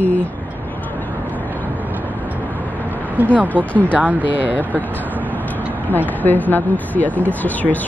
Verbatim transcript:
Thinking of walking down there, but like there's nothing to see. I think it's just restaurants.